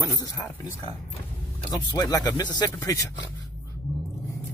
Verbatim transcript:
When does this hot up in this car? Because I'm sweating like a Mississippi preacher.